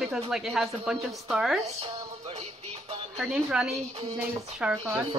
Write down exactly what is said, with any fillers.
because like it has a bunch of stars. Her name's Rani, his name is Shah Rukh Khan.